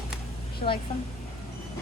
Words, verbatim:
She likes them?